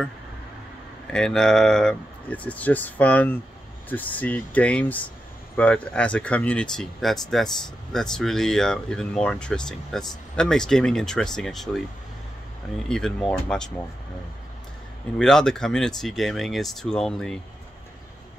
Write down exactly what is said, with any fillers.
and uh, it's, it's just fun to see games, but as a community. That's that's that's really uh, even more interesting. That's that makes gaming interesting, actually. I mean, even more, much more. Uh, I mean, without the community, gaming is too lonely.